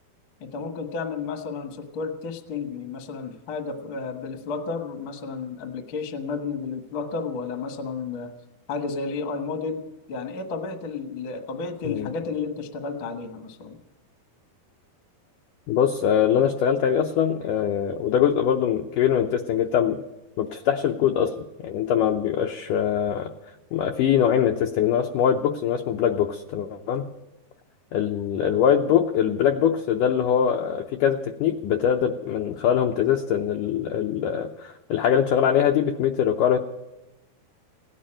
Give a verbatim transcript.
انت ممكن تعمل مثلا سوفت وير تيستنج مثلا حاجه بالفلاتر، مثلا ابلكيشن مبني بالفلاتر، ولا مثلا حاجه زي الاي اي موديل. يعني ايه طبيعه ال- طبيعه مم. الحاجات اللي انت اشتغلت عليها مثلا؟ بص، آه، اللي انا اشتغلت عليه اصلا، آه، وده جزء برضو من- كبير من التستنج. انت ما بتفتحش الكود اصلا، يعني انت ما بيبقاش آه، ما في نوعين من التستنج، نوع اسمه وايت بوكس ونوع اسمه بلاك بوكس. تمام. ال- الوايت بوك البلاك بوكس ده اللي هو في كذا تكنيك بتقدر من خلالهم تتست ان ال- ال- الحاجه اللي انت شغال عليها دي بتميت الريكويرمنت